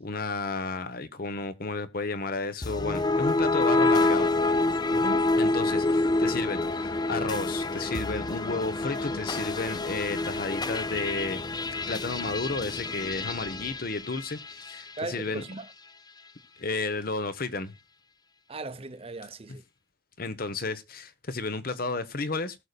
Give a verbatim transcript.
una, ¿cómo, cómo le puede llamar a eso? Bueno, es un plato de barro alargado. Entonces, te sirven arroz, te sirven un huevo frito, te sirven eh, tajaditas de plátano maduro, ese que es amarillito y es dulce. Te sirven, eh, lo, lo fritan. Ah, lo fritan, ah, ya, sí, sí. Entonces, te sirven un platado de frijoles,